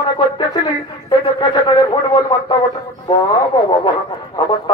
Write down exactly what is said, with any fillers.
করতেছিলি এই তো কাছে ফুটবল মারতে বাবা বাবা আমার